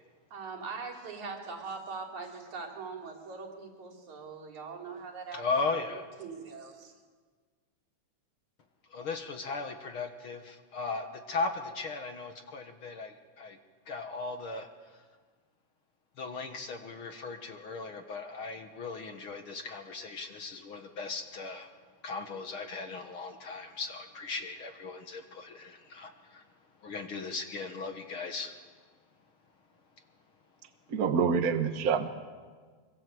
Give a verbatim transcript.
Um, I actually have to hop off. I just got home with little people, so y'all know how that oh, yeah. routine goes. Well, this was highly productive. Uh, the top of the chat, I know it's quite a bit. I, I got all the the links that we referred to earlier, but I really enjoyed this conversation. This is one of the best uh, convos I've had in a long time, so I appreciate everyone's input, and uh, we're going to do this again. Love you guys. We're going to blow it in the shop.